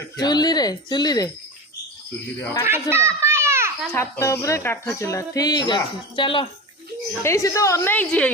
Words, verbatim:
चुली रे चुली रे काठ चूल्हा छात उपरे काठ चूल्हा ठीक अच्छे चलो ये तो अनेक